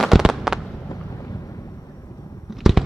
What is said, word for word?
(no speech)